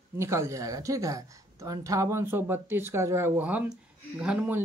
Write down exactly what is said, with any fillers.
निकल जाएगा। ठीक है, तो अंठावन सौ बत्तीस का जो है वो हम घनमूल